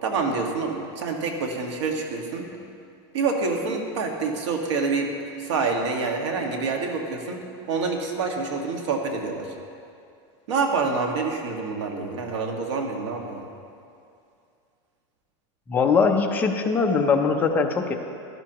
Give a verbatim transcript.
Tamam diyorsun, sen tek başına dışarı çıkıyorsun. Bir bakıyorsun, parkta ikisi oturuyor ya da bir sahilde, yani herhangi bir yerde bakıyorsun. Onların ikisi baş başa oturmuş sohbet ediyorlar. Ne yapardın abi, ne düşünüyordun bunlarla ilgili? Yani aranı bozar mıydın, ne yapardın? Vallahi hiçbir şey düşünmezdim. Ben bunu zaten çok